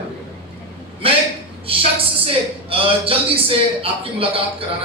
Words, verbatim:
मैं शख्स से जल्दी से आपकी मुलाकात कराना